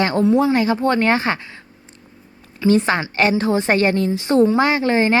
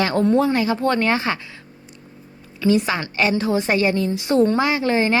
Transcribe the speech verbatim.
แดงอมม่วงในข้าวโพดเนี้ยค่ะมีสารแอนโทไซยานินสูงมากเลยนะ